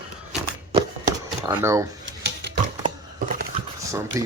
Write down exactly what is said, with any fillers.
I know some people